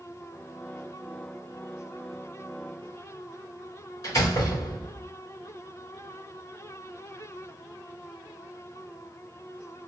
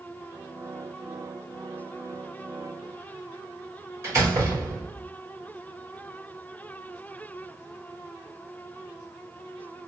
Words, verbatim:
(no speech)